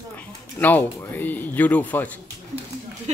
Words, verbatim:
No, you do first.